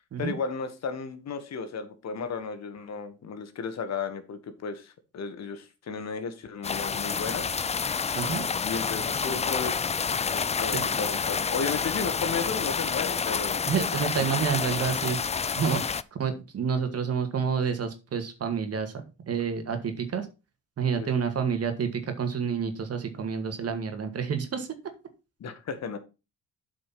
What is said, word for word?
Pero Ujú. igual no es tan nocivo, o sea, el pulpo de marrano ellos no, no les que les haga daño porque pues eh, ellos tienen una digestión muy, muy buena Ajá. y entonces por, por eso no les quita mucho. Obviamente si uno come eso uno se muere, pero Me está imaginando algo así, como, como nosotros somos como de esas pues familias eh, atípicas. Imagínate una familia atípica con sus niñitos así comiéndose la mierda entre ellos. no.